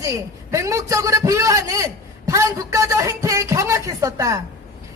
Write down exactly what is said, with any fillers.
맹목적으로 비유하는 반국가적 행태에 경악했었다.